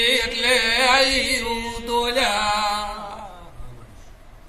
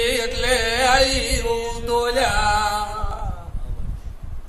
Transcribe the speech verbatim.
એટલે આવ્યું તોલ્યા